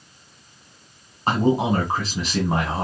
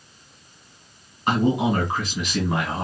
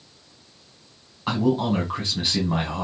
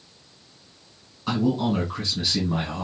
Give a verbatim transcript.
I will honor Christmas in my heart.